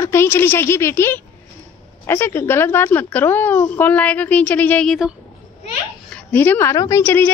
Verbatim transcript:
कहीं चली जाएगी बेटी, ऐसे गलत बात मत करो। कौन लाएगा कहीं चली जाएगी तो? धीरे मारो, कहीं चली जाएगी।